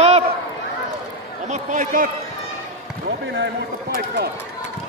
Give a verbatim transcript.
Omat paikat! Robin, ei muista paikkaa!